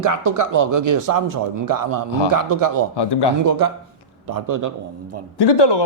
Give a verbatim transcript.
格都吉喎，佢叫三財五格啊嘛，五格都吉喎。啊點解？五個吉，但係都係得六十五分。點解得六？